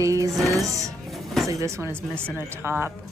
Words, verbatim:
vases. Looks like this one is missing a top.